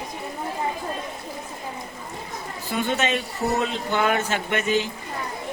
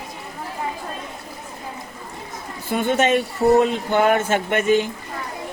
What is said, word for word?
શું શું થાય? ફૂલ, ફળ, શાકભાજી